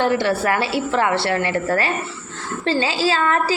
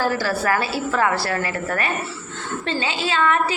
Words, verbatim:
ഒരു ഡ്രസ്സാണ് ഇപ്രാവശ്യം എടുത്തത്. പിന്നെ ഈ ആറ്റി